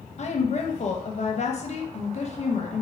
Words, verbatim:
I am brimful of vivacity and good humor.